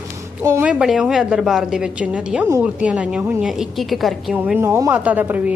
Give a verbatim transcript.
ਉਵੇਂ ਬਣਿਆ ਹੋਇਆ ਦਰਬਾਰ ਦੇ ਵਿੱਚ ਇਹਨਾਂ ਦੀਆਂ ਮੂਰਤੀਆਂ ਲਾਈਆਂ ਹੋਈਆਂ, ਇੱਕ ਇੱਕ ਕਰਕੇ ਉਵੇਂ ਨੌ ਮਾਤਾ ਦਾ ਪ੍ਰਵੇਸ਼